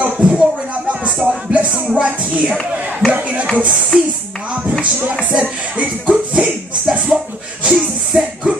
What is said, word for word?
pouring out apostolic blessing right here. We are in a good season. I appreciate it. I said it's good things. That's what Jesus said. Good